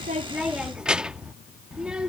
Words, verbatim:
So play Lego. No.